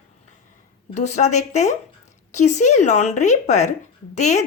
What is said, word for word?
दूसरा देखते हैं, किसी लॉन्ड्री पर दे